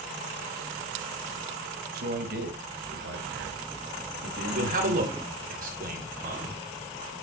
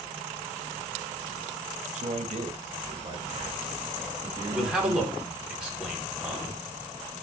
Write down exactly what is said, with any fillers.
So I did. You'll have a look, exclaimed Tom.